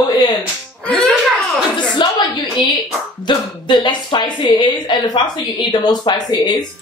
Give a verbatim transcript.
in. The slower you eat, the the less spicy it is, and the faster you eat, the more spicy it is.